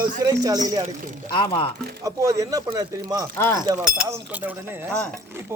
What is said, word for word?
சிறைச்சாலையிலே அடைத்து. ஆமா. அப்போ என்ன பண்ண தெரியுமா? இந்த சாபம் கொண்ட உடனே இப்போ